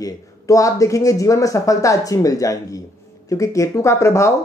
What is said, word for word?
तो आप देखेंगे जीवन में सफलता अच्छी मिल जाएंगी, क्योंकि केतु का प्रभाव